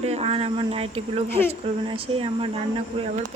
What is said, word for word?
আর আমার নাইটিগুলো ভাঁজ করবে না, সেই আমার রান্না করে আবার